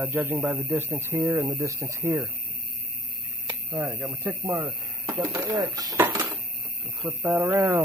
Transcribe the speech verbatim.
Uh, judging by the distance here and the distance here. Alright, got my tick mark, got my X. Flip that around.